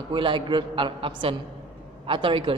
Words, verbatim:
Aquila Absent Ataricus